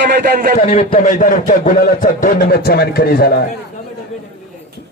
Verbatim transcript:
मैदान निमित्त मैदान उपचार गुलालाचा दोन नंबरचा मानकरी झाला.